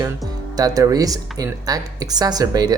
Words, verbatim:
that there is an exacerbated